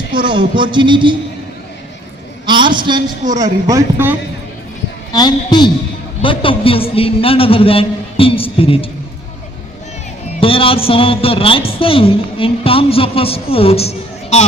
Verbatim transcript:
for an opportunity, R stands for a revolt back, and T, but obviously none other than team spirit. There are some of the right saying in terms of a sports